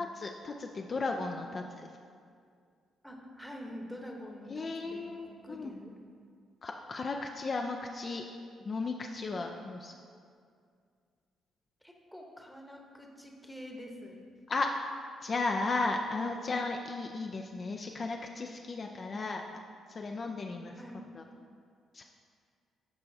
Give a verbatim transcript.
タツ、タツってドラゴンのタツですか？あ、はい、ドラゴンのタツでえー、うん。グリル。か、辛口、甘口、飲み口はどうですか？結構辛口系です。あ、じゃあ、あーちゃん、いい、いいですね。私、辛口好きだから、あそれ飲んでみます、はい。今度。